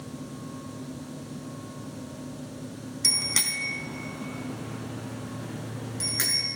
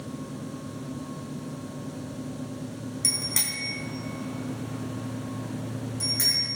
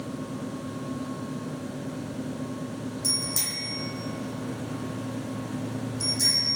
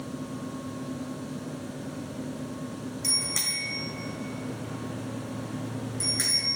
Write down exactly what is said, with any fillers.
(no speech)